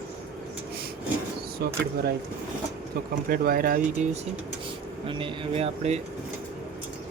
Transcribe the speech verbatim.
Socket ભરાય છે. તો કમ્પ્લીટ વાયર આવી ગયું છે અને હવે આપણે